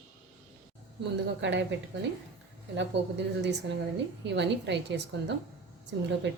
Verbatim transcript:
ముందుగా కడాయి పెట్టుకొని ఇలా పోపు దినుసులు తీసుకున్నాం కదండి, ఇవన్నీ ఫ్రై చేసుకుందాం సిమ్లో పెట్టుకొని.